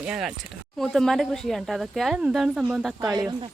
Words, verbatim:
ഞാൻ കാണിച്ചിട്ടോ മൂത്തന്മാരുടെ കൃഷിയാണ് കേട്ടോ അതൊക്കെ. എന്താണ് സംഭവം? തക്കാളിയോ?